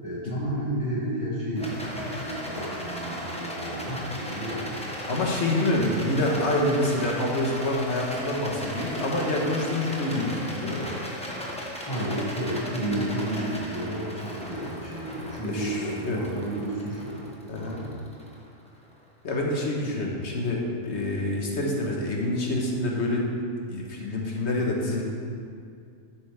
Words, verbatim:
Eee, tamamen birebir gerçeği. Ama şeyi öyle, yine aynı mesela anlaşılan hayatında bahsediyor ama yani uyuşturucu değil. Aynen öyle. Ya ben de şey düşünüyorum, şimdi e, ister istemez evin içerisinde böyle film, filmler ya da dizi